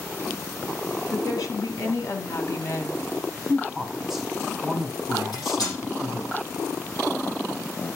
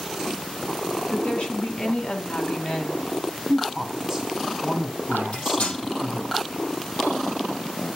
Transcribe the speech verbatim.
that there should be any unhappy men who caught one of God's